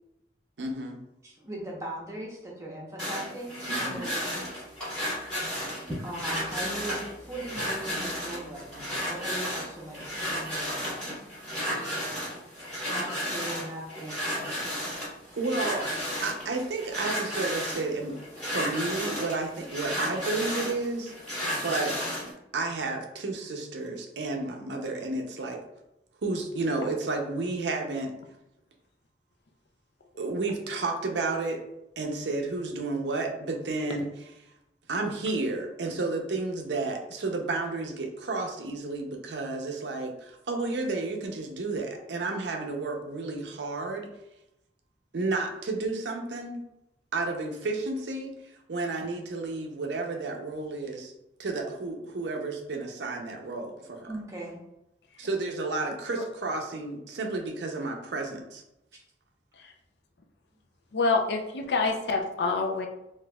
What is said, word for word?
Mm-hmm. with the boundaries that you're emphasizing. Uh, are you fully moving control right now? Or are you also like not feeling happy? Well, I I think I sort of said it for me what I think what I believe it is, but I have two sisters and my mother, and it's like who's you know it's like we haven't we've talked about it and said who's doing what, but then I'm here. And so the things that, so the boundaries get crossed easily because it's like, oh, well, you're there, you can just do that. And I'm having to work really hard not to do something out of efficiency when I need to leave whatever that role is to the who, whoever's been assigned that role for her. Okay. So there's a lot of crisscrossing simply because of my presence. Well, if you guys have always